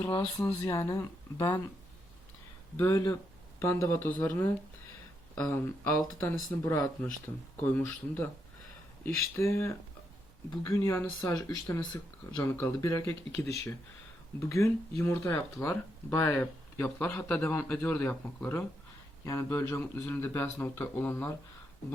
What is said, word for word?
sorarsınız yani ben böyle panda vatozlarını altı tanesini buraya atmıştım, koymuştum da işte bugün yani sadece üç tanesi canlı kaldı, bir erkek iki dişi. Bugün yumurta yaptılar, bayağı yaptılar, hatta devam ediyor da yapmakları. Yani böylece üzerinde beyaz nokta olanlar